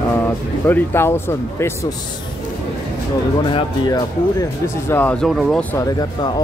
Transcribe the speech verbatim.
uh, thirty thousand pesos. So we're gonna have the uh, food here. This is uh, Zona Rosa. They got uh,